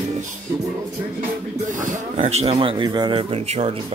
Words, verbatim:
Actually, I might leave that open and charge it back.